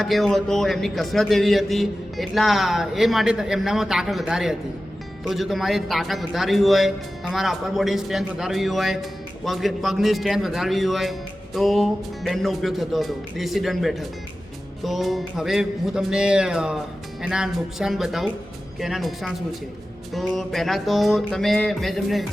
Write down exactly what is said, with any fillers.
કેવો હતો, એમની કસરત એવી હતી, એટલા એ માટે એમનામાં તાકાત વધારે હતી. તો જો તમારે તાકાત વધારવી હોય, તમારા અપર બોડીની સ્ટ્રેન્થ વધારવી હોય, પગ પગની સ્ટ્રેન્થ વધારવી હોય તો દંડનો ઉપયોગ થતો હતો, દેશી દંડ બેઠક. તો હવે હું તમને એના નુકસાન બતાવું કે એના નુકસાન શું છે. તો પહેલાં તો તમે મેં તમને